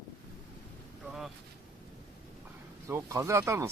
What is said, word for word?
そう、風当たるの